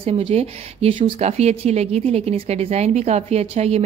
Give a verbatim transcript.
से मुझे ये शूज़ काफ़ी अच्छी लगी थी, लेकिन इसका डिज़ाइन भी काफ़ी अच्छा है। ये